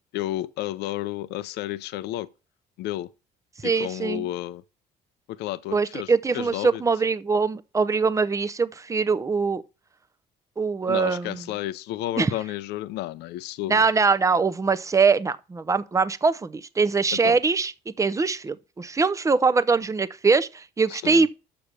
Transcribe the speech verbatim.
Eu adoro a série de Sherlock dele. E Sim, com sim. o, uh, com aquele ator Pois, que fez, eu tive fez uma pessoa que me Hobbit. obrigou-me obrigou-me a ver isso. Eu prefiro o. o Não, um... esquece lá isso. Do Robert Downey Júnior Não, não, isso. Não, não, não. Houve uma série. Não, não vamos, vamos confundir. Tens as então. séries e tens os filmes. Os filmes foi o Robert Downey Júnior que fez e eu gostei. Sim.